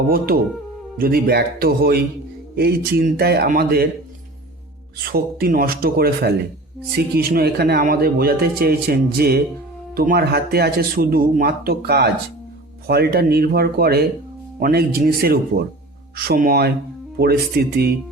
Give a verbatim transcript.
অবত যদি ব্যর্থ হই, এই চিন্তায় আমাদের শক্তি নষ্ট করে ফেলে। শ্রীকৃষ্ণ এখানে আমাদের বোঝাতে চেয়েছেন যে তোমার হাতে আছে শুধু মাত্র কাজ, ফলটা নির্ভর করে অনেক জিনিসের উপর, সময়, পরিস্থিতি,